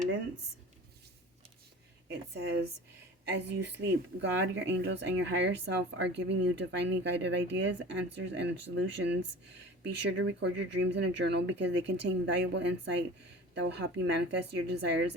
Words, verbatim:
It says, as you sleep, God, your angels, and your higher self are giving you divinely guided ideas, answers, and solutions. Be sure to record your dreams in a journal because they contain valuable insight that will help you manifest your desires